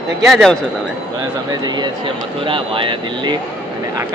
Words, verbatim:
ક્યાં જાવ છો તમે? બસ અમે જઈએ છીએ મથુરા વાયા દિલ્હી અને